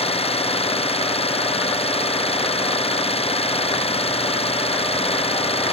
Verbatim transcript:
(no speech)